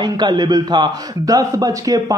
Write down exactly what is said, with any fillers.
इनका लेवल था दस बज के